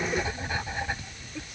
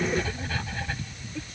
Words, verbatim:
(no speech)